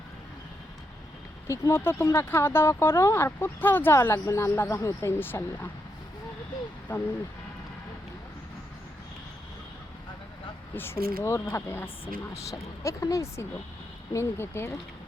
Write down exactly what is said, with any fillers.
ঠিক মতো তোমরা খাওয়া দাওয়া করো, আর কোথাও যাওয়া লাগবে না আল্লাহর রহমতে ইনশাল্লাহ। কি সুন্দরভাবে আসছে মাশাআল্লাহ। এখানেই ছিল মেন গেটের